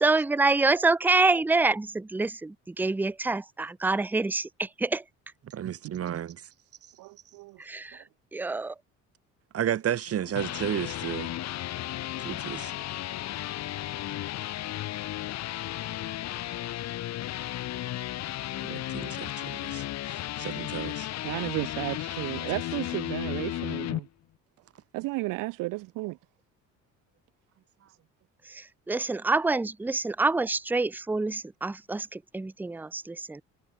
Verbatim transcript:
So we'd be like, yo, it's okay. Look, I just said, listen, you gave me a test. I gotta hit a shit. I missed your minds. Yo. I got that shit in Sagittarius still. Jesus. Seven times. Mine is a Sagittarius. That's so generational. That's not even an asteroid. That's a planet. Listen, I went. Listen, I went straight for. Listen, I I skipped everything else. Listen,